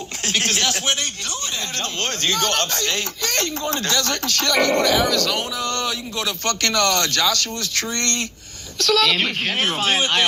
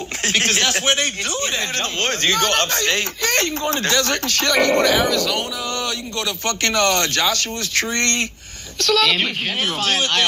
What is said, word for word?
Because that's where they do it at. In the woods. You can no, go no, upstate. No, yeah, you can go in the desert and shit. Like you can go to Arizona. You can go to fucking uh, Joshua's Tree. There's a lot and of places.